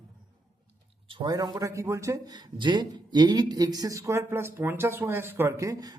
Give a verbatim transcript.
ছয়ের অঙ্কটা কি বলছে যে এইট এক্স স্কোয়ার প্লাস পঞ্চাশ ওয়াই স্কোয়ারকে